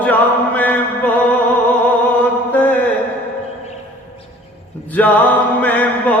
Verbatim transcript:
जामे बोते जामे